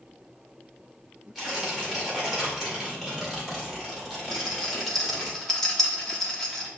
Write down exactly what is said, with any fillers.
(no speech)